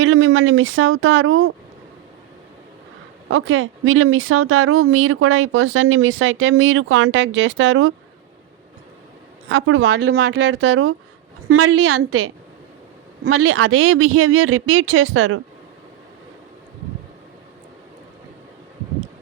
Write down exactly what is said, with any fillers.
వీళ్ళు మిమ్మల్ని మిస్ అవుతారు. ఓకే, వీళ్ళు మిస్ అవుతారు, మీరు కూడా ఈ పర్సన్ని మిస్ అయితే మీరు కాంటాక్ట్ చేస్తారు, అప్పుడు వాళ్ళు మాట్లాడతారు, మళ్ళీ అంతే, మళ్ళీ అదే బిహేవియర్ రిపీట్ చేస్తారు.